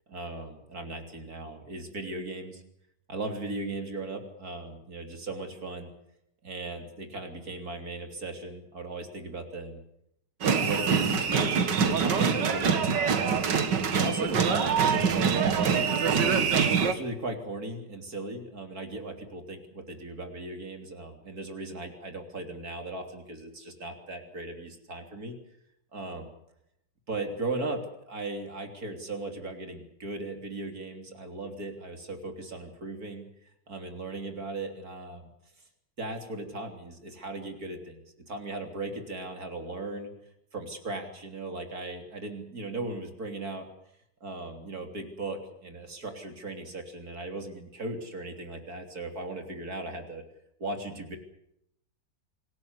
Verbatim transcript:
um, and I'm nineteen now, is video games. I loved video games growing up, um, you know, just so much fun, and they kind of became my main obsession. I would always think about them. It's really quite corny and silly, um, and I get why people think what they do about video games. Um, and there's a reason I, I don't play them now that often because it's just not that great of use of time for me. Um, but growing up, I, I cared so much about getting good at video games. I loved it. I was so focused on improving um, and learning about it. And um, that's what it taught me is, is how to get good at things. It taught me how to break it down, how to learn from scratch. You know, like I, I didn't, you know, no one was bringing out um, you know, a big book in a structured training section, and I wasn't getting coached or anything like that. So if I want to figure it out, I had to watch YouTube videos